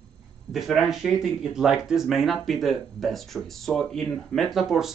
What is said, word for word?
differentiating it like this may not be the best choice. So in MATLAB or